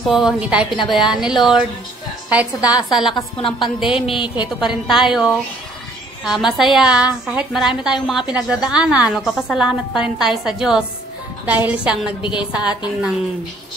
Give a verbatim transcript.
Po, hindi tayo pinabayaan ni Lord. Kahit sa, sa lakas po ng pandemic, ito pa rin tayo. Uh, masaya. Kahit marami tayong mga pinagdadaanan, magpapasalamat pa rin tayo sa Diyos. Dahil siyang nagbigay sa atin ng